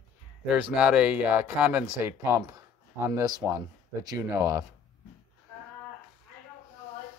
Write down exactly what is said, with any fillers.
There's not a uh, condensate pump on this one that you know of. Uh, I don't know. It's